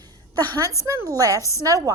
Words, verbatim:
The huntsman left Snow White